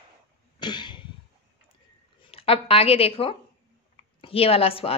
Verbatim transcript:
अब आगे देखो ये वाला सवाल,